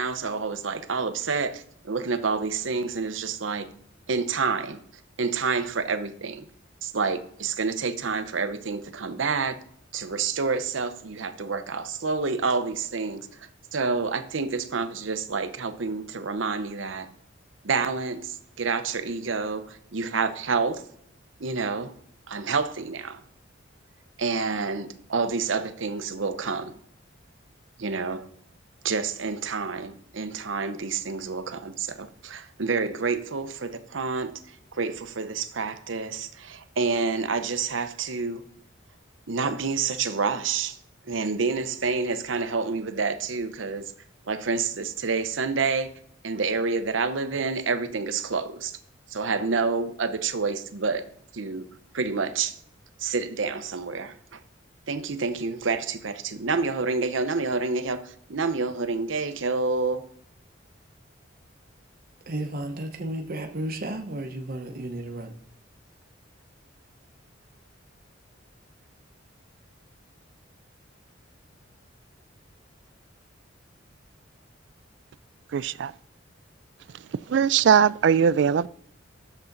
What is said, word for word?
So I was like all upset and looking up all these things, and it's just like in time, in time for everything. It's like it's going to take time for everything to come back, to restore itself. You have to work out slowly, all these things. So I think this prompt is just like helping to remind me that balance, get out your ego. You have health, you know, I'm healthy now. And all these other things will come, you know. Just in time, in time, these things will come. So I'm very grateful for the prompt, grateful for this practice. And I just have to not be in such a rush. And being in Spain has kind of helped me with that too. Because like, for instance, today's Sunday, in the area that I live in, everything is closed. So I have no other choice but to pretty much sit down somewhere. Thank you, thank you. Gratitude, gratitude. Nam Myoho Renge Kyo, Nam Myoho Renge Kyo, Nam Myoho Renge Kyo. Hey, Vonda, can we grab Rucha, or you want you need to run? Rucha. Rucha, are you available?